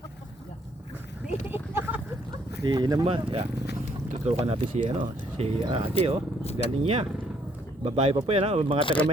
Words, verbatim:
Di naman. Yeah. Tuturukan natin si ano, si ate oh. Galing niya. Babae pa po yan ha. Mga taga